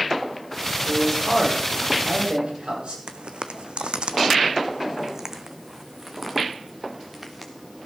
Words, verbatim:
is hard. I think it helps.